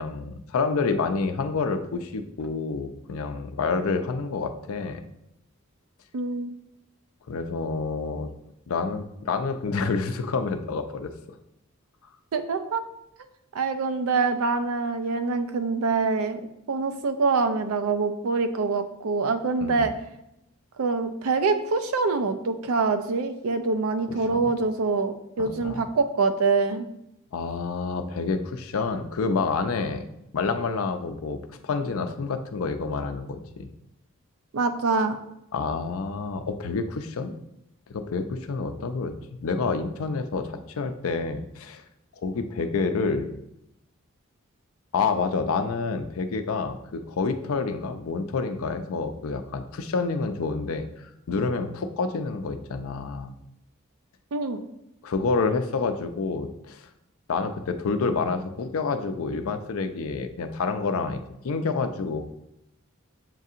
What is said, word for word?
그냥 사람들이 많이 한 거를 보시고 그냥 말을 하는 것 같아. 음. 그래서 나는 나는 근데 의숙하면 나가 버렸어. 아이, 근데 나는 얘는 근데 보너스 수거함에다가 못 버릴 것 같고. 아, 음, 근데 그 베개 쿠션은 어떻게 하지? 얘도 많이 쿠션. 더러워져서 요즘 아, 바꿨거든. 아, 베개 쿠션. 그 막 안에 말랑말랑하고 뭐 스펀지나 솜 같은 거 이거 말하는 거지. 맞아. 아, 어, 베개 쿠션? 내가 베개 쿠션을 어디다 그랬지? 내가 인천에서 자취할 때 거기 베개를 아, 맞아. 나는 베개가 그 거위털인가 몬털인가 해서 그 약간 쿠셔닝은 좋은데 누르면 푹 꺼지는 거 있잖아. 응. 그거를 했어가지고 나는 그때 돌돌 말아서 구겨가지고 일반 쓰레기에 그냥 다른 거랑 이렇게 낑겨가지고